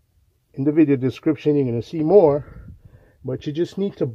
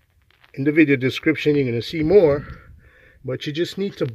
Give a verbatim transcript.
In the video description, you're going to see more, but you just need to